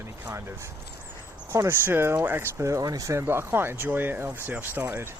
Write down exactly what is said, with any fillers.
any kind of connoisseur or expert or anything, but I quite enjoy it. Obviously I've started